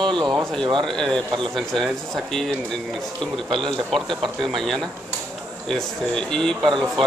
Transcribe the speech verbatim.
Lo vamos a llevar eh, para los enseñanzas aquí en, en el Instituto Municipal del Deporte a partir de mañana, este, y para los